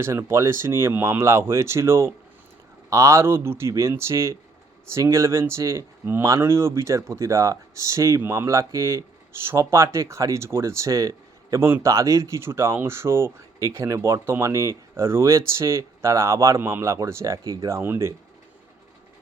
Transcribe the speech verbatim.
Policy নিয়ে মামলা হয়েছিল। আরও দুটি বেঞ্চে, সিঙ্গেল বেঞ্চে মাননীয় বিচারপতিরা সেই মামলাকে সপাটে খারিজ করেছে এবং তাদের কিছুটা অংশ এখানে বর্তমানে রয়েছে, তারা আবার মামলা করেছে একই গ্রাউন্ডে।